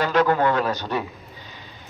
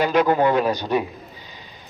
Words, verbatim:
को म बेला छु रे